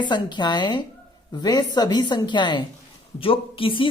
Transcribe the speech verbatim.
संख्याएं वे सभी संख्याएं जो किसी